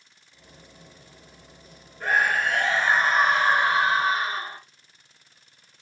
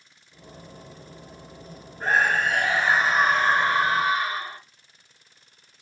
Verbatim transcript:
(no speech)